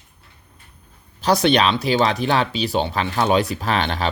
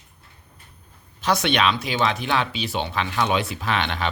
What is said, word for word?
พระสยามเทวาธิราชปีสองพันห้าร้อยสิบห้านะครับ